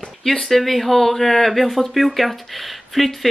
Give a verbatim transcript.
Just det, vi har, vi har fått bokat flyttfil